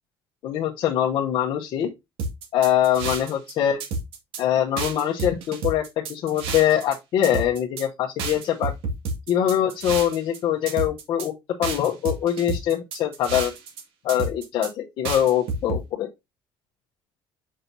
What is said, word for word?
উনি হচ্ছে নর্মাল মানুষই। আহ, মানে হচ্ছে নর্মাল মানুষই আর কি, উপরে একটা কিছুর মধ্যে আটকে নিজেকে ফাঁসি দিয়েছে, বাট কিভাবে হচ্ছে ও নিজেকে ওই জায়গায় উপরে উঠতে পারলো, ও- ওই জিনিসটাই হচ্ছে ধাঁধার আর ইটা আছে, কিভাবে ও উঠলো উপরে।